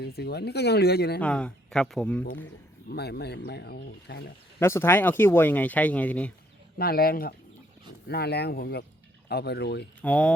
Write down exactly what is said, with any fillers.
ถือว่านี่ก็ยังเหลืออยู่นะอ่าครับผมผมไม่ไม่ไม่เอาใช้แล้วแล้วสุดท้ายเอาขี้วัวยังไงใช้ยังไงทีนี้หน้าแรงครับหน้าแรงผมจะเอาไปโรยอ๋อ